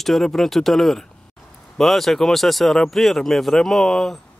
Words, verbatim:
Je te reprends tout à l'heure. Bah, ça commence à se remplir, mais vraiment...